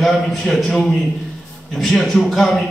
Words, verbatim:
przyjaciółmi i przyjaciółkami